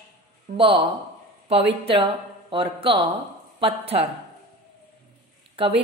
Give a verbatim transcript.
ब पवित्र और क पत्थर। कबीर